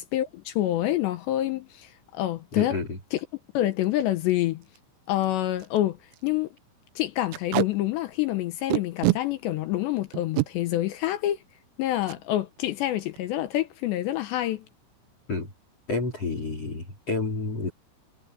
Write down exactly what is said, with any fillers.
spiritual ấy, nó hơi ờ thực Ừm, ra ừm. chị không từ đấy tiếng Việt là gì. Ờ, ừ, nhưng chị cảm thấy đúng đúng là khi mà mình xem thì mình cảm giác như kiểu nó đúng là một ở một thế giới khác ấy. Nên là ờ chị xem thì chị thấy rất là thích phim đấy, rất là hay. Ừm. Em thì em